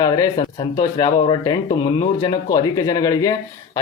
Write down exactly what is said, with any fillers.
ಆದರೆ ಸಂತೋಷ್ ರಾವ್ ಅವರ ಟೆಂಟ್ ಮುನ್ನೂರು ಜನಕ್ಕೂ ಅಧಿಕ ಜನಗಳಿಗೆ